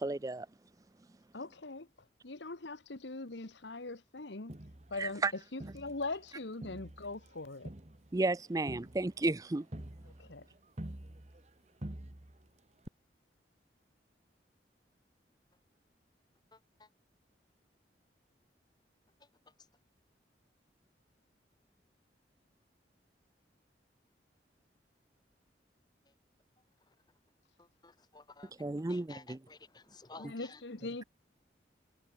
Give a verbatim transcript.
split it up. Okay. You don't have to do the entire thing, but um, if you feel led to, then go for it. Yes, ma'am. Thank you. Okay. Okay, I'm ready. Minister D.